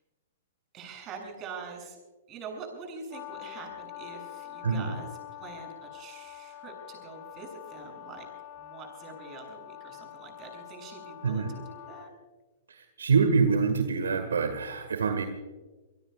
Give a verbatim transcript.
Have you guys you know, what what do you think would happen if you Mhm. guys planned a trip to go visit them, like, once every other week or something like that? Do you think she'd be willing to Mhm. do that? She would be willing to do that, but if I'm being